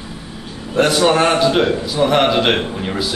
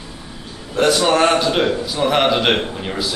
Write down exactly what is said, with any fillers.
But that's not hard to do. It's not hard to do when you receive